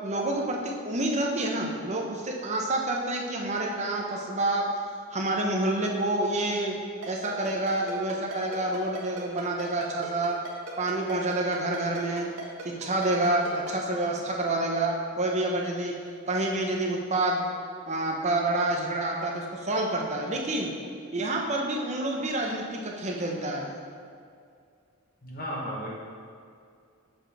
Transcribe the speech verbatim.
लोगों के प्रति उम्मीद रहती है ना, लोग उससे आशा करते हैं कि हमारे गांव कस्बा हमारे मोहल्ले को ये ऐसा करेगा वो ऐसा करेगा, रोड बना देगा अच्छा सा, पानी पहुंचा देगा घर घर में, शिक्षा देगा, अच्छा से व्यवस्था करवा देगा। कोई भी अगर यदि कहीं भी यदि उत्पाद पर लड़ाई झगड़ा आता है तो उसको सॉल्व करता है। लेकिन यहाँ पर भी उन लोग भी राजनीति का खेल खेलता है। हाँ